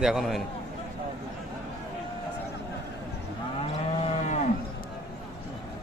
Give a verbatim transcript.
এখন হয়নি।